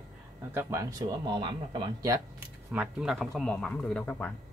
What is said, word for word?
các bạn sữa mò mẫm là các bạn chết, mạch chúng ta không có mò mẫm được đâu các bạn.